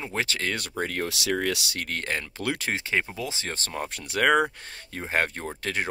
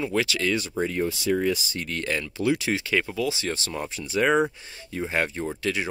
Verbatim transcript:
which is Radio Sirius, C D, and Bluetooth capable, so you have some options there. You have your digital